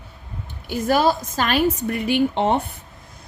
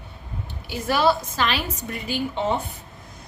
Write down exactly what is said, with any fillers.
is a science breeding of